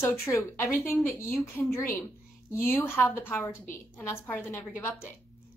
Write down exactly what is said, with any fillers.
So true. Everything that you can dream, you have the power to be. And that's part of the Never Give Up Day.